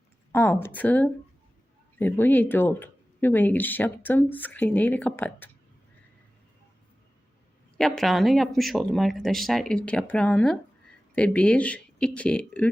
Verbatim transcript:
altı ve bu yedi oldu. Yuvaya giriş yaptım. Sık iğne ile kapattım. Yaprağını yapmış oldum arkadaşlar. İlk yaprağını ve bir, iki, üç,